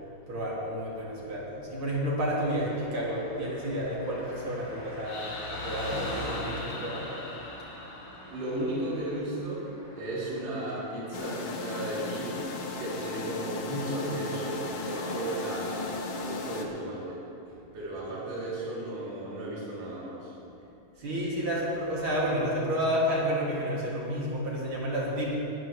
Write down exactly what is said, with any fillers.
probar muy buenos platos. Y por ejemplo, para tu viaje a Chicago, ¿tienes idea de cuál restaurante vas a probar? Lo único que he visto es una pizza de aquí que tiene mucho queso por la, pero aparte de eso no, no he visto nada más. Sí, sí las he probado, o sea, bueno, las he probado acá, pero me parece lo mismo, pero se llaman las dip.